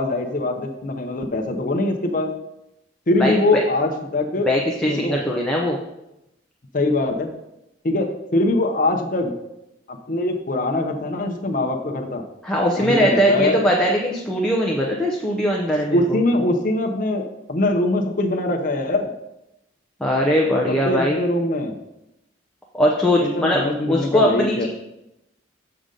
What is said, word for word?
जाहिर सी बात है इतना फेमस और पैसा तो हो नहीं इसके पास, फिर भाई भी वो बै, आज तक बैक स्टेज उनको, सिंगर थोड़ी ना है वो। सही बात है, ठीक है, फिर भी वो आज तक अपने जो पुराना घर था ना जिसके माँ बाप का घर था, हाँ उसी में वहीं रहता है, रहता ये है। तो पता है, लेकिन स्टूडियो में नहीं पता था, स्टूडियो अंदर है मेरे को। उसी में उसी में अपने अपना रूम में सब कुछ बना रखा है यार, अरे सब बढ़िया कुछ है भाई। उसके रूम में। और सोच, वो तो फेमस भी मतलब नहीं उसको बन रही अपनी है।